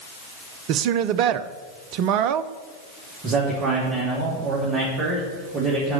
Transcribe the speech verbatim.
The sooner the better. Tomorrow? Was that the cry of an animal or of a night bird? Or did it come